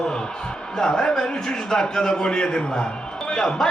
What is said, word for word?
Ya hemen üçüncü dakikada gol yedin lan. Ya